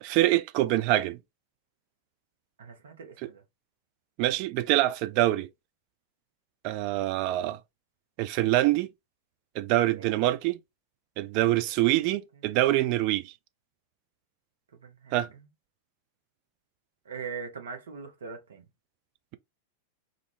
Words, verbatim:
فرقة كوبنهاجن. انا سمعت الاسم ده. ماشي، بتلعب في الدوري آه الفنلندي، الدوري الدنماركي، الدوري السويدي، الدوري النرويجي. ها كوبنهاجن. إيه طب معلش قول الاختيارات تاني.